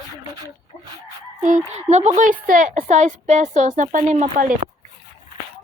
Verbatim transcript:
Hmm, napagoy sa size pesos na pa ni mapalit.